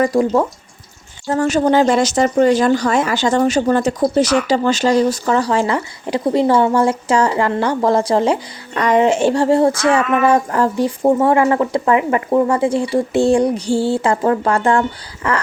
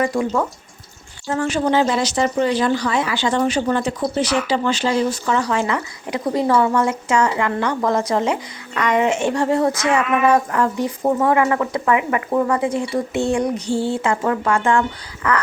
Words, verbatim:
তুলব। সাদা মাংস বোনায় বেরেস্তার প্রয়োজন হয়, আর সাদা মাংস বোনাতে খুব বেশি একটা মশলার ইউজ করা হয় না, এটা খুবই নর্মাল একটা রান্না বলা চলে। আর এইভাবে হচ্ছে আপনারা বিফ কুরমাও রান্না করতে পারেন, বাট কুরমাতে যেহেতু তেল, ঘি, তারপর বাদাম